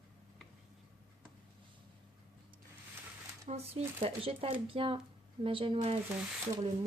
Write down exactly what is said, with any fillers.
Ensuite, j'étale bien ma génoise sur le